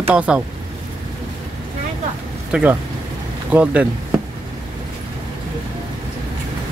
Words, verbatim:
多少？哪一个？这个 ，Golden。